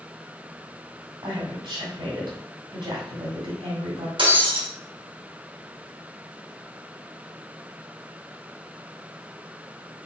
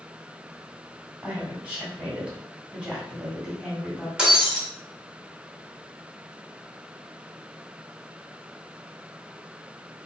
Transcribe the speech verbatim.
I haven't checkmated, ejaculated the angry buck.